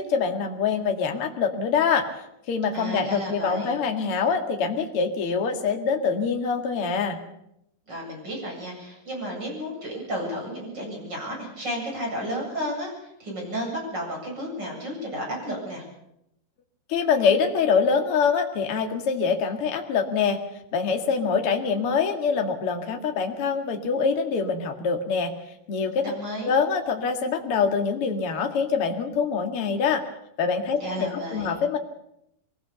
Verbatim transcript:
cho bạn làm quen và giảm áp lực nữa đó. Khi mà không À, đạt ra được là kỳ vọng phải vậy. hoàn hảo á, thì cảm giác dễ chịu á, sẽ đến tự nhiên hơn thôi à. Rồi mình biết rồi nha. Nhưng mà nếu muốn chuyển từ thử những trải nghiệm nhỏ nè, sang cái thay đổi lớn hơn á, thì mình nên bắt đầu bằng cái bước nào trước cho đỡ áp lực nè? Khi mà nghĩ đến thay đổi lớn hơn á, thì ai cũng sẽ dễ cảm thấy áp lực nè. Bạn hãy xem mỗi trải nghiệm mới á, như là một lần khám phá bản thân và chú ý đến điều mình học được nè. Nhiều cái thay Đồng ý. đổi lớn á, thật ra sẽ bắt đầu từ những điều nhỏ khiến cho bạn hứng thú mỗi ngày đó. Và bạn thấy cách Ra này là có phù hợp vậy. với mình?